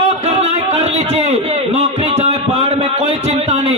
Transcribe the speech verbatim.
करना है कर लीजिए, नौकरी चाहे पहाड़ में कोई चिंता नहीं।